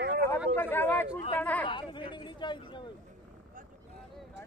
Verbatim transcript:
है।